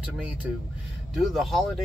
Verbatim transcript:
to me to do the holiday